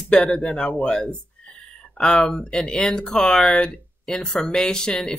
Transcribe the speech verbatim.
better than I was. Um, an end card, information. If